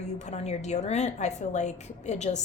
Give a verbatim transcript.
you put on your deodorant, I feel like it just